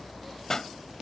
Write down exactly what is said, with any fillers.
(no speech)